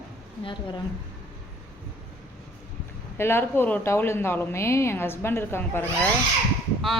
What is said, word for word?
யார் வராங்க? எல்லாருக்கும் ஒரு டவுல் இருந்தாலுமே எங்கள் ஹஸ்பண்ட் இருக்காங்க பாருங்கள். ஆ